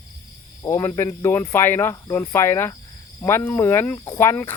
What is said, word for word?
โอ้มันเป็นโดนไฟเนาะโดนไฟนะมันเหมือนควันข